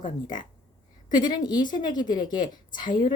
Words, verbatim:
겁니다. 그들은 이 새내기들에게 자유를